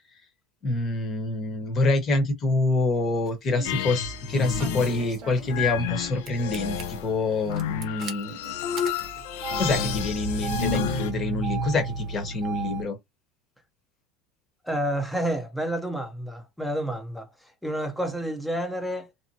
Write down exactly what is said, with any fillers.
Mhmm, vorrei che anche tu tirassi fos tirassi fuori qualche idea un po' sorprendente, tipo, mhmm, cos'è che ti viene in mente da includere in un li cos'è che ti piace in un libro? Ehm, eh, bella domanda, bella domanda. In una cosa del genere